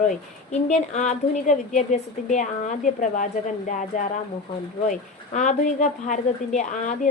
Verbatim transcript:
Roy. Indian ആധുനിക വിദ്യാഭ്യാസത്തിന്റെ ആദ്യ പ്രവാചകൻ രാജാറാം മോഹൻ റോയ്. ആധുനിക ഭാരതത്തിന്റെ ആദ്യ